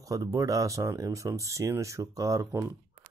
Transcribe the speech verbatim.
खुद बड़ आसान अम सुन सीन कु कारकुन